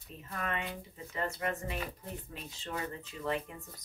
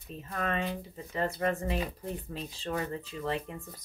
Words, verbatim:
behind. If it does resonate, please make sure that you like and subscribe.